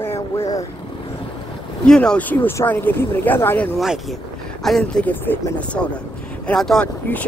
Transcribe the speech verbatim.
where, you know, she was trying to get people together. I didn't like it. I didn't think it fit Minnesota. And I thought you should